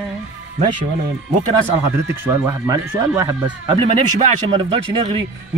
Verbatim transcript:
ماشي. وانا ممكن اسال حضرتك سؤال واحد معلش، سؤال واحد بس قبل ما نمشي بقى عشان ما نفضلش نغري.